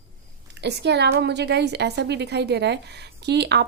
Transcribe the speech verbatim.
इसके अलावा मुझे गाइस ऐसा भी दिखाई दे रहा है कि आप